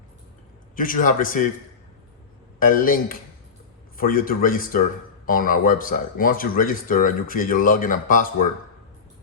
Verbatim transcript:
You should have received a link for you to register on our website. Once you register and you create your login and password,